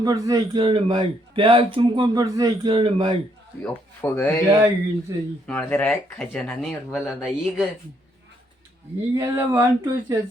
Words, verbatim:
birthday ಕೇಳಿ ಮಾಯಿ bag ತುಂಬ್ಕೊಂಡ್ ಬರ್ತೀವಿ ಕೇಳಿ ಮಾಯಿ ಯಪ್ಪಗ ನೋಡಿದ್ರೆ ಖಜಾನಾನೇ ಇರ್ಬಲ್ಲದ ಈಗ ಈಗೆಲ್ಲ ಒನ್ ಟು